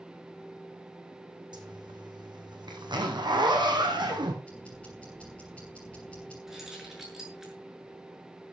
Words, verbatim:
(no speech)